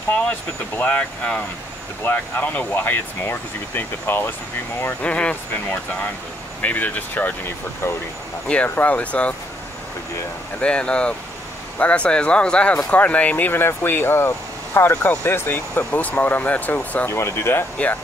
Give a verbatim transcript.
polish, but the black, um, the black, I don't know why it's more, because you would think the polish would be more, because mm-hmm. you have to spend more time, but maybe they're just charging you for coating. I'm not yeah, sure. Probably so. But yeah. And then, uh, like I said, as long as I have the car name, even if we uh, powder coat this, then you can put boost mode on there too. So you want to do that? Yeah.